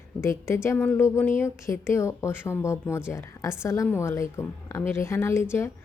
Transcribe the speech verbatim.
দেখতে যেমন লোভনীয়, খেতেও অসম্ভব মজার। আসসালামু আলাইকুম, আমি রেহানা লিজা।